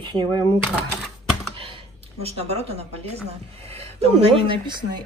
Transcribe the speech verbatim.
гречневая мука. Может, наоборот, она полезна? Там ну, на ней написано